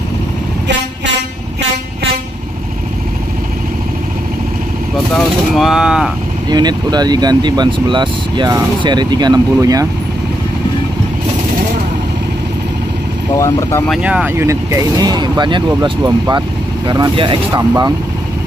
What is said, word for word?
Total semua unit udah diganti ban sebelas yang seri tiga enam puluh nya. Bawaan pertamanya unit kayak ini bannya dua belas dua puluh empat karena dia X tambang.